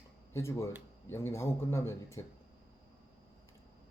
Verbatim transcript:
해주고, 형님이 하고 끝나면 이렇게